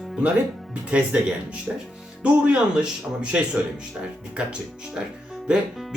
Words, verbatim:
Bunlar hep bir tezle gelmişler. Doğru yanlış ama bir şey söylemişler, dikkat çekmişler ve